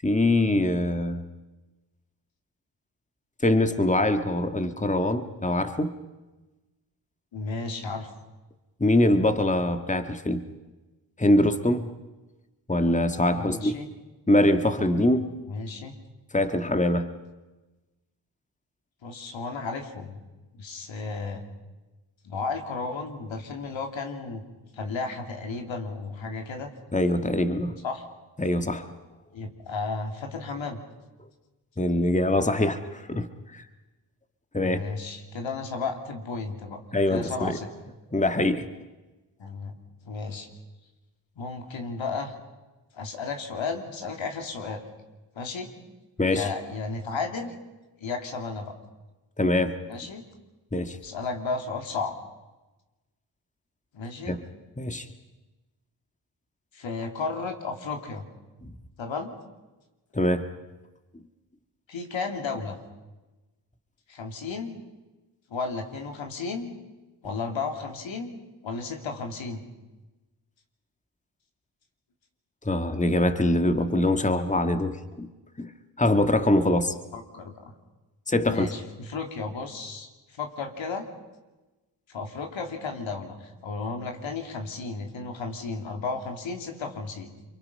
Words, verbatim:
في آه، فيلم اسمه دعاء الكر- الكروان، لو عارفه. ماشي عارف. مين البطلة بتاعت الفيلم؟ هند رستم، ولا سعاد حسني، ماشي. مريم فخر الدين، ماشي. فاتن حمامة؟ بص هو انا عارفهم بس آه، دعاء الكروان ده الفيلم اللي هو كان فلاحة تقريبا وحاجة كده. ايوه تقريبا آه. صح. ايوه صح. يبقى فاتن حمام. الإجابة صحيحة. تمام. ماشي كده انا سبقت بوينت بقى ايوه كده انت سبعة سمعت. صفر. ده حقيقي. ماشي. ممكن بقى أسألك سؤال أسألك آخر سؤال. ماشي. ماشي. يا يا نتعادل يا أكسب أنا بقى. تمام. ماشي. ماشي. أسألك بقى سؤال صعب. ماشي. ماشي. في قارة أفريقيا. تمام. تمام. في كام دولة؟ خمسين ولا اتنين وخمسين ولا أربعة وخمسين ولا ستة وخمسين؟ اه الإجابات اللي بيبقى كلهم شبه بعض دول، هخبط رقم وخلاص. فكر بقى. ستة وخمسين. ماشي في أفريقيا بص فكر كده. في أفريقيا في كام دولة؟ أقولهم لك تاني: خمسين اتنين وخمسين أربعة وخمسين ستة وخمسين.